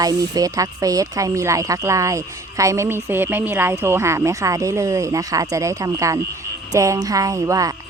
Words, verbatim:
ใครมีเฟซทักเฟซใครมีไลน์ทักไลน์ใครไม่มีเฟซไม่มีไลน์โทรหาแม่ค้าได้เลยนะคะจะได้ทำการแจ้งให้ว่า